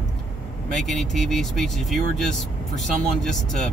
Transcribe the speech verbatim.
make any T V speeches. If you were just for someone just to